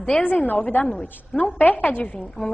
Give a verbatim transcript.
dezenove da noite. Não perca, adivinha.